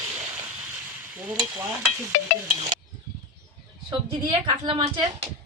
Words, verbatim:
সবজি দিয়ে কাতলা মাছের